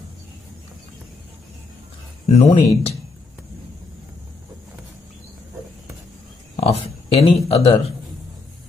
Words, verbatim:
No need of any other